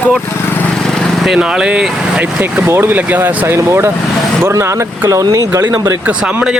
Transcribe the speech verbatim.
ਕੋਟ ਤੇ ਨਾਲੇ ਇੱਥੇ ਇੱਕ ਬੋਰਡ ਵੀ ਲੱਗਿਆ ਹੋਇਆ sign board Guru Nanak colony ਗਲੀ ਨੰਬਰ ਇੱਕ ਸਾਹਮਣੇ